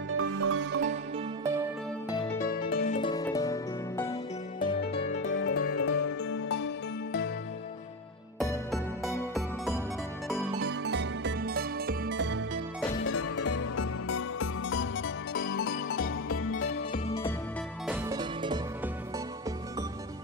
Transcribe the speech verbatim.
(no speech)